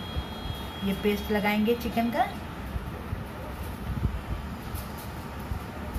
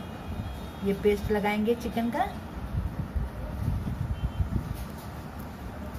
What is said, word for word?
ये पेस्ट लगाएंगे चिकन का।